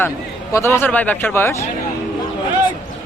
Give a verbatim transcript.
কত বছর ভাই ব্যবসার বয়স?